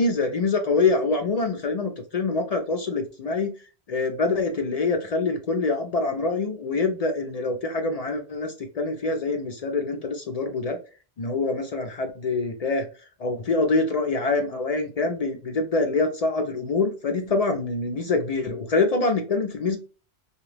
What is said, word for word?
ميزة، دي ميزة قوية. هو عمومًا خلّينا متفقين إن مواقع التواصل الاجتماعي آآ بدأت اللي هي تخلّي الكل يعبّر عن رأيه، ويبدأ إن لو في حاجة معيّنة الناس تتكلّم فيها زي المثال اللي أنت لسه ضاربه ده، إن هو مثلًا حد تاه أو في قضية رأي عام أو أيًا كان، ب بتبدأ اللي هي تصعّد الأمور، فدي طبعًا م ميزة كبيرة. وخلّينا طبعًا نتكلّم في الميزة